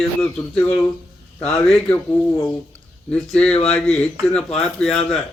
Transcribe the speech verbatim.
ಎಂದು ಶ್ರುತಿಗಳು ತಾವೇಕೆ ಕೂಗುವವು? ನಿಶ್ಚಯವಾಗಿ ಹೆಚ್ಚಿನ ಪಾಪಿಯಾದ